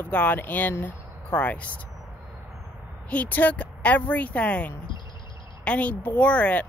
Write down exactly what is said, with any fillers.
of God in Christ. He took everything and he bore it